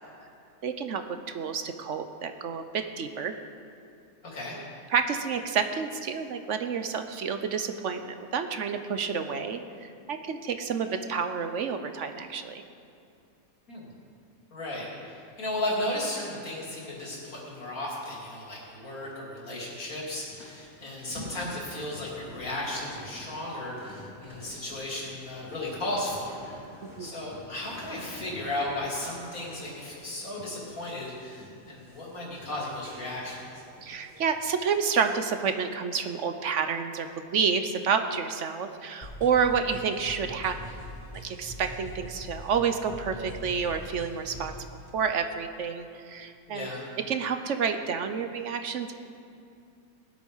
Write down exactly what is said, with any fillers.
They can help with tools to cope that go a bit deeper. Practicing acceptance too, like letting yourself feel the disappointment without trying to push it away, that can take some of its power away over time, actually. Mhm. Yeah, sometimes strong disappointment comes from old patterns or beliefs about yourself or what you think should happen, like expecting things to always go perfectly or feeling responsible for everything. And it can help to write down your reactions